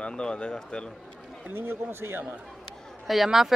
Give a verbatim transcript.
Fernando Valdés Castelo. ¿El niño cómo se llama? Se llama